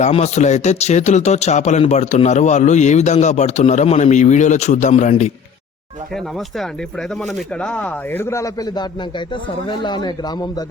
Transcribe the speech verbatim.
గ్రామస్తులు అయితే చేతులతో చేపలను పడుతున్నారు. వాళ్ళు ఏ విధంగా పడుతున్నారో మనం ఈ వీడియోలో చూద్దాం రండి. నమస్తే అండి. ఇప్పుడైతే మనం ఇక్కడ ఏడుగురాలపల్లి దాటినాక అయితే సర్వేళ్ళ అనే గ్రామం దగ్గర